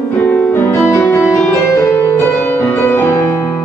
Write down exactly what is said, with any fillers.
(no speech)